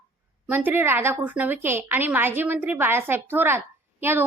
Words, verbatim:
मंत्री राधाकृष्ण विखे आणि माजी मंत्री बाळासाहेब थोरात या